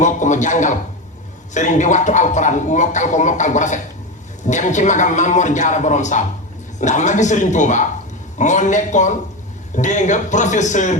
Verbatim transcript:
mokk mu jàngal sëriñ bi wattu alquran mokkal ko mokkal bu rafet dem ci magam Maam Mor Jaara borom saam ndax magi sëriñ Touba moo nekkoon dégg nga professeur